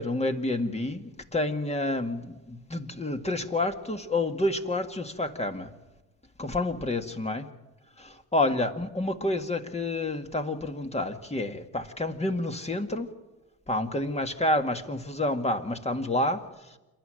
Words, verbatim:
um Airbnb que tenha três quartos ou dois quartos e um sofá-cama, conforme o preço, não é? Olha, um- uma coisa que estava a perguntar, que é, pá, ficamos mesmo no centro, pá, um bocadinho mais caro, mais confusão, pá, mas estamos lá.